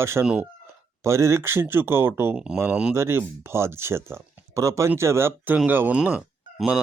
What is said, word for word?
భాషను పరిరక్షించుకోవటం మనందరి బాధ్యత. ప్రపంచవ్యాప్తంగా ఉన్న మన